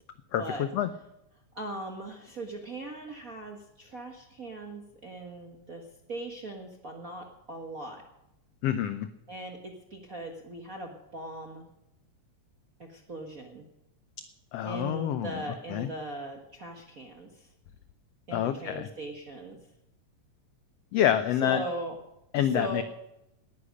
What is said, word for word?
Perfectly But fine. um, so Japan has trash cans in the stations, but not a lot. Mhm. And it's because we had a bomb explosion in Oh, the in okay. the trash cans in the train Okay. stations. Yeah, and that So and that may so